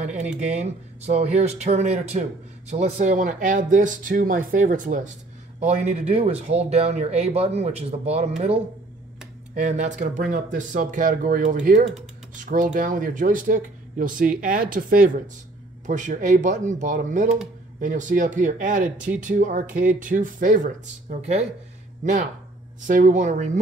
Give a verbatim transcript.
any game. So here's Terminator two. So let's say I want to add this to my favorites list. All you need to do is hold down your A button, which is the bottom middle, and that's going to bring up this subcategory over here. Scroll down with your joystick. You'll see Add to Favorites. Push your A button, bottom middle, then you'll see up here, Added T two Arcade to Favorites. Okay? Now, say we want to remove